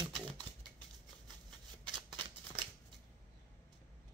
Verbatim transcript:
Cool.